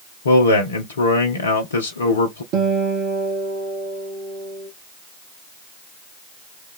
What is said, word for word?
Well then, in throwing out this over...